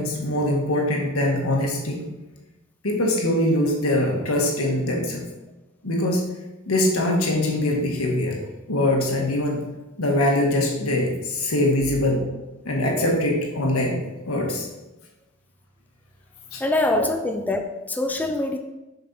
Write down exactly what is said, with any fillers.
is more important than honesty, people slowly lose their trust in themselves because they start changing their behavior, words, and even the value just they say visible and accept it online words. And I also think that social media